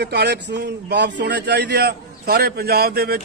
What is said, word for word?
ਕਾਲੇ ਕਾਨੂੰਨ ਵਾਪਸ ਹੋਣੇ ਚਾਹੀਦੇ ਆ। ਸਾਰੇ ਪੰਜਾਬ ਦੇ ਵਿੱਚ